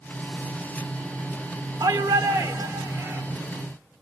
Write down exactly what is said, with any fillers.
Are you ready?